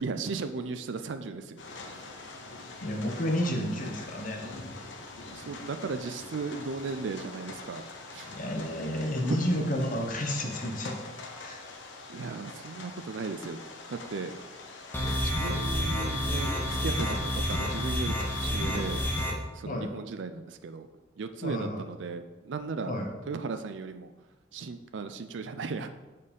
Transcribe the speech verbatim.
いや、四捨五入したらさんじゅうですよ。いや、僕にじゅうきゅうですからね。そうだから実質同年齢じゃないですか。いやいやいやいや、にじゅうろくはまだ若いですよ、全然。いや、そんなことないですよ。だって、自分の付き合ってた方、自分よりも年上で、その日本時代なんですけど、よっつ上だったので、なんなら豊原さんよりもしあの身長じゃないや、